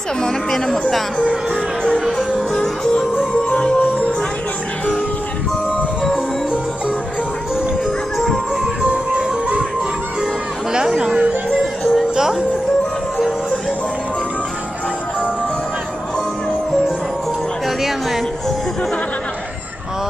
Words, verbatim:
Sa mo na pinamuta. Wala na. Ito? Kaliangan. Oh.